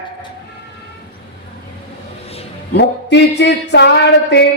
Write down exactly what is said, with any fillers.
मुक्तीची चाळ ते